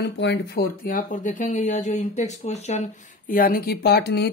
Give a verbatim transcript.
one point four यहाँ पर देखेंगे यह जो इंटेक्स क्वेश्चन यानी कि पार्ट नीट